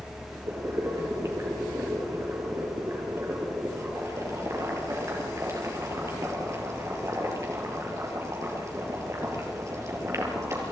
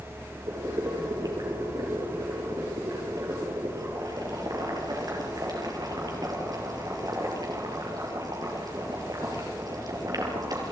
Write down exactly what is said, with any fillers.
(no speech)